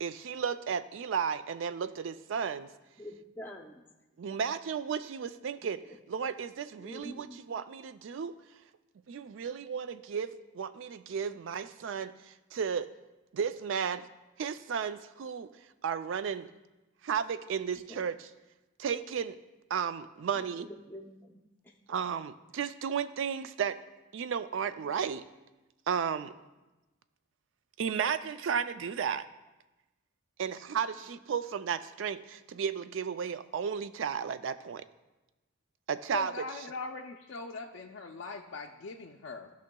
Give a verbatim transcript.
If she looked at Eli and then looked at his sons, his sons. Imagine what she was thinking. Lord, is this really what you want me to do? You really want to give, want me to give my son to this man, his sons who are running havoc in this church, taking um, money, um, just doing things that, you know, aren't right. Um, imagine trying to do that. And how does she pull from that strength to be able to give away her only child at that point? A child that God had already showed up in her life by giving her